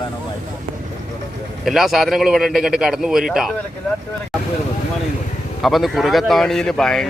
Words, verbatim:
എല്ലാ സാധനങ്ങളും ഇവിടെ ഉണ്ട്, ഇങ്ങോട്ട് കടന്നു പോരിട്ടാ. അപ്പൊ കുറുകത്താണിയിൽ ഭയങ്കര